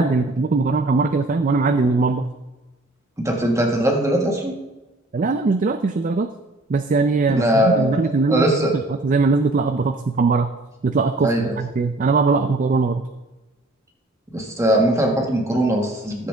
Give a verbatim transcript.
كنت باكل مكرونه محمره كده فاهم، وانا معدي من المطبخ. انت بت- انت هتتغدى دلوقتي اصلا؟ لا لا مش دلوقتي، مش الدرجات. بس يعني مش لا لدرجه ان انا انا لسه. باكل زي ما الناس بتلقط بطاطس محمره، بتلقط كفته، مش ايوه، عارف ايه، انا بقى بلقط مكرونه برضه. بس ممكن احط المكرونه بس.